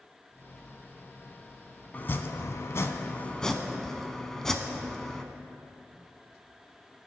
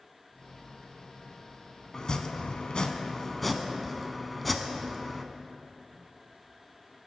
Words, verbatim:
(no speech)